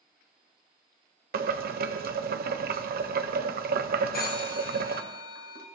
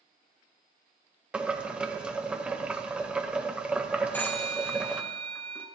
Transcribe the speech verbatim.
(no speech)